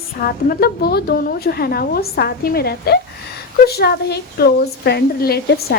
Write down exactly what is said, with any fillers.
साथ, मतलब वो दोनों जो है ना वो साथ ही में रहते हैं, कुछ ज़्यादा ही क्लोज फ्रेंड रिलेटिव्स हैं।